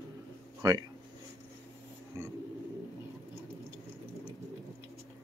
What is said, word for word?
はい。